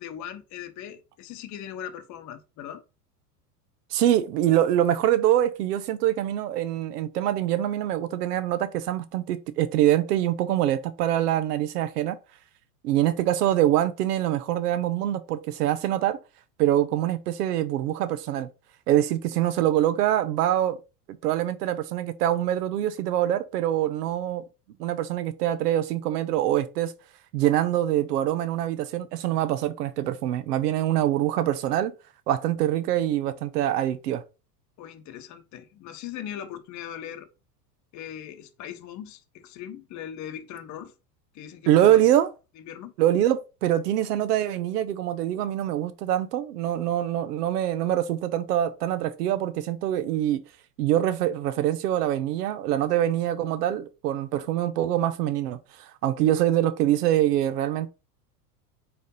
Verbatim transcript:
de One E D P, ese sí que tiene buena performance, ¿verdad? Sí, y lo, lo mejor de todo es que yo siento de que a mí no- en, en temas de invierno a mí no me gusta tener notas que sean bastante est- estridentes y un poco molestas para las narices ajenas. Y en este caso The One tiene lo mejor de ambos mundos porque se hace notar, pero como una especie de burbuja personal. Es decir, que si uno se lo coloca, va, probablemente la persona que esté a un metro tuyo sí te va a oler, pero no una persona que esté a tres o cinco metros o estés llenando de tu aroma en una habitación, eso no va a pasar con este perfume. Más bien es una burbuja personal bastante rica y bastante adictiva. Muy interesante. No sé si has tenido la oportunidad de leer eh, Spice Bombs Extreme, el de Victor and Rolf, que dicen que es Lo he muy bueno olido, de invierno. lo he olido, pero tiene esa nota de vainilla que, como te digo, a mí no me gusta tanto, no, no, no, no me, no me resulta tanto, tan atractiva porque siento que, y, y yo refe- referencio a la vainilla, la nota de vainilla como tal, con perfume un poco más femenino. Aunque yo soy de los que dice que realmente